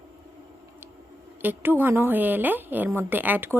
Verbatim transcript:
একটু ঘন হয়ে এলে এর মধ্যে অ্যাড করে